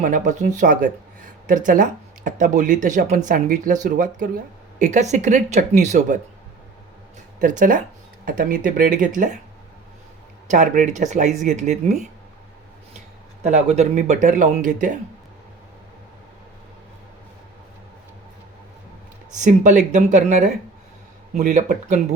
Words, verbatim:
मनापासून स्वागत. तर चला आत्ता बोलली तशी आपण सँडविचला सुरुवात करूया एका सिक्रेट चटणीसोबत. तर चला आता मी इथे ब्रेड घेतला, चार ब्रेडच्या स्लाइस घेतलेत मी. त्याला अगोदर मी बटर लावून घेते. सिंपल एकदम करणार आहे, मुलीला पटकन